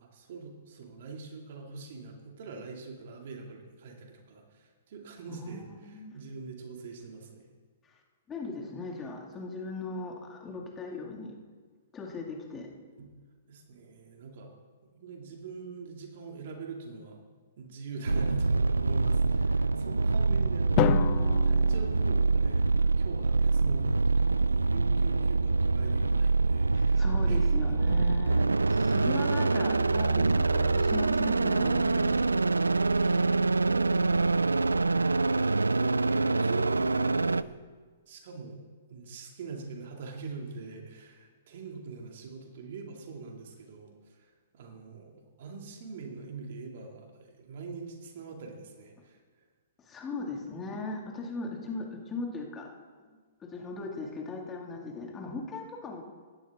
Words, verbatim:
あ、その、その来週から欲しいなって言ったら来週からアベイラブルに変えたりとかっていう感じで自分で調整してますね。便利ですね。じゃあ、その自分の動きたいように調整できて。ですね。なんか、本当に自分で時間を選べるというのは自由だなと思います。その反面で、体調不良とかで、今日は休もうかなって時に、有給休暇っていう概念がないので、そうですよね。それはなんか、そうですよね。私もそういうの思ってしかも好きな時間で働けるんで、天国のような仕事といえばそうなんですけど、あの安心面の意味で言えば毎日綱渡りですね。そうですね。私も、うちも、うちもというか、私もドイツですけど、大体同じで、あの保険とかも